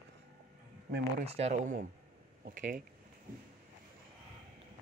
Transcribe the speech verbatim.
memori secara umum. Oke. Okay?